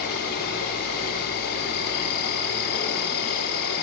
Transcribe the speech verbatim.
(no speech)